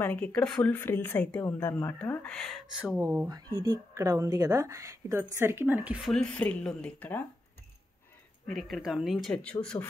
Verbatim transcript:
మనకి ఇక్కడ full frills అయితే ఉందన్నమాట. సో ఇది ఇక్కడ ఉంది కదా, ఇది వచ్చేసరికి మనకి ఫుల్ ఫ్రిల్ ఉంది ఇక్కడ, మీరు ఇక్కడ గమనించవచ్చు. సో